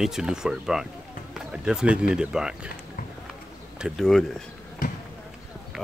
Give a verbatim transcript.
I need to look for a bag. I definitely need a bag to do this.